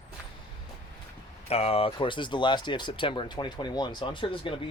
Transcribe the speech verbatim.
Uh, of course, this is the last day of September in twenty twenty-one, so I'm sure there's going to be